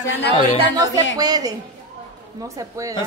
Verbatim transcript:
Ahorita no se puede. No se puede.